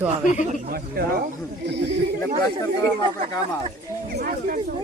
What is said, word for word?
આવે.